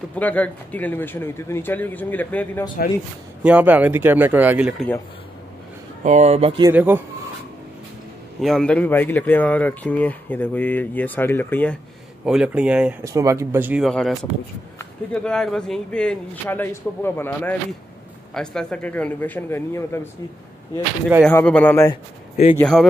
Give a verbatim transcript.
तो पूरा घर की रेनोवेशन हुई थी, तो नीचे वाली किचन की लकड़ियाँ थी ना सारी यहाँ पे आ गई थी कैबिनेट वगैरह की लकड़ियाँ। और बाकी ये देखो यहाँ अंदर भी भाई की लकड़ियाँ वगैरह रखी हुई हैं। ये देखो ये ये सारी लकड़ियाँ और लकड़ियाँ हैं, इसमें बाकी बजली वगैरह है सब कुछ। ठीक है, तो यार बस यहीं पे इंशाल्लाह इसको पूरा बनाना है, अभी आहिस्ता आहिस्ता करके रेनोवेशन करनी है। मतलब इसकी ये जगह यहाँ पे बनाना है, एक यहाँ पे